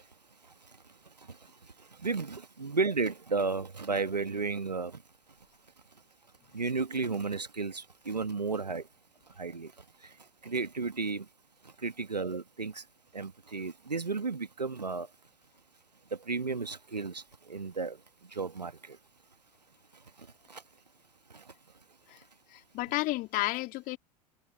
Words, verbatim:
We b- build it uh, by valuing uh, uniquely human skills even more high, highly. Creativity, critical things, empathy. These will be become uh, the premium skills in the job market. But our entire education